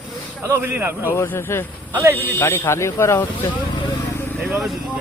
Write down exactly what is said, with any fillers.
অবশেষে গাড়ি খালি করা হচ্ছে এইভাবে।